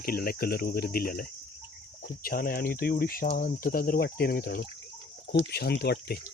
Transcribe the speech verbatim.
केलेला आहे, कलर वगैरे दिलेला आहे, खूप छान आहे. आणि इथं एवढी शांतता जर वाटते ना मित्रांनो, खूप शांत वाटते.